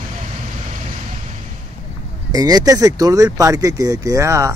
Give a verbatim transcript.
En este sector del parque que queda